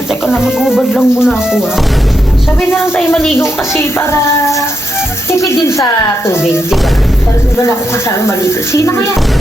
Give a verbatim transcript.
Teka lang, mag-ubad lang muna ako ah. Sabi na lang tayo maligo kasi para tipid din sa tubig, di ba? Para naman ako kasama maligo. Sino kaya?